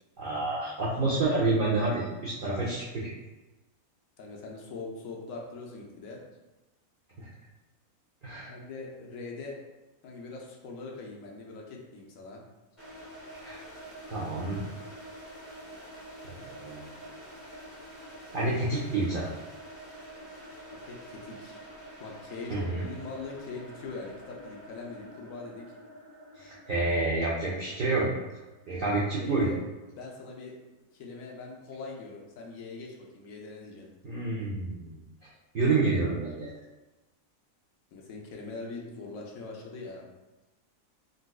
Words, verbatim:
Atmosfer vereyim hadi hadi. Üst tarafa çıktık. Kanka sen de soğuk, soğukluğu arttırıyorsun gitgide. Ben de R'de kanka biraz sporlara kayayım ben de bir raket diyeyim sana. Tamam. Ben de tetik diyeyim sana. Raket tetik. Bak K, Hı hı. bugün vallahi K bitiyor yani. Kitap dedik, kalem dedik, kurbağa dedik. Ee, yapacak bir şey yok. Rekabetçi bu oyun. Ben sana bir kelime, ben kolay diyorum. Sen Y'ye geç bakayım. Y'den ne diyeceksin? Hmm. Yorum geliyorum böyle. Senin kelimeler bir zorlaşmaya başladı ya.